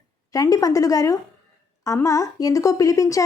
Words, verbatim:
రండి పంతులు గారు. అమ్మ ఎందుకో పిలిపించారు?